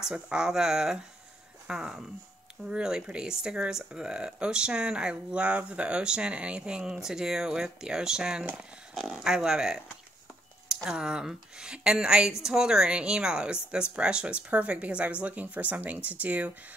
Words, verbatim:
with all the um, really pretty stickers of the ocean. I love the ocean. Anything to do with the ocean, I love it. Um, and I told her in an email it was this brush was perfect because I was looking for something to do